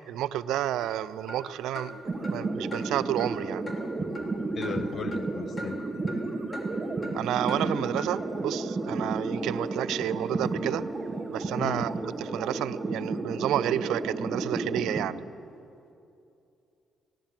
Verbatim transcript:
الموقف ده من المواقف اللي انا م- مش بنساها طول عمري يعني. ايه ده؟ قول لي ازاي. انا وانا في المدرسه، بص انا يمكن ما قلتلكش الموضوع ده قبل كده، بس انا كنت في مدرسه يعني نظامها غريب شويه، كانت مدرسه داخليه يعني.